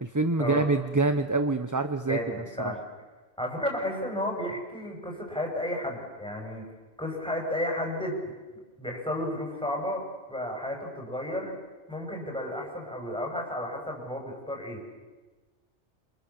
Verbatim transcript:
الفيلم اه جامد جامد قوي، مش عارف ازاي كده جامد فعلا. الصراحة. على فكرة بحس ان هو بيحكي قصة حياة اي حد، يعني قصة حياة اي حد بيحصل له ظروف صعبة فحياته بتتغير، ممكن تبقى للأحسن أو للأوحش على حسب هو بيختار ايه.